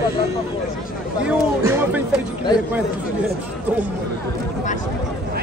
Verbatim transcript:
E o, e o ofensante que reconhece os direitos?